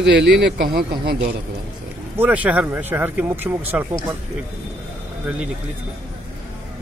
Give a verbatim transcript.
Rally ने कहां कहां दौरा करा? पूरे शहर में, शहर की मुख्य मुख्य सड़कों पर एक रैली निकली थी।